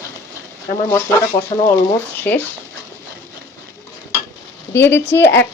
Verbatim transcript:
আমার মশলাটা কষানো অলমোস্ট শেষ। দিয়ে দিচ্ছি এক